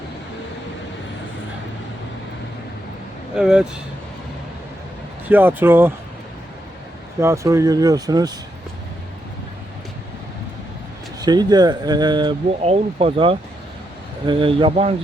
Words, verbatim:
Evet. Tiyatro. Tiyatroyu görüyorsunuz. Şeyi de e, bu Avrupa'da e, yabancı